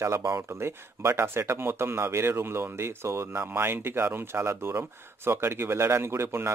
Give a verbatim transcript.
చాలా బాగుంటుంది. బట్ ఆ సెటప్ మొత్తం నా వేరే రూమ్లో ఉంది. సో నా మా ఇంటికి ఆ రూమ్ చాలా దూరం. సో అక్కడికి వెళ్ళడానికి కూడా ఇప్పుడు నాకు